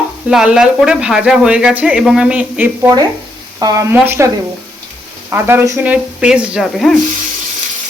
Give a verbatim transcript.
লাল লাল করে ভাজা হয়ে গেছে এবং আমি এরপরে মশলা দেব, আদা রসুনের পেস্ট যাবে। হ্যাঁ,